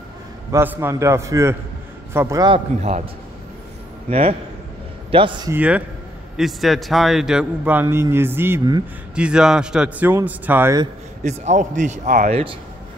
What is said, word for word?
was man dafür verbraten hat. Ne? Das hier ist der Teil der U-Bahn-Linie sieben. Dieser Stationsteil ist auch nicht alt.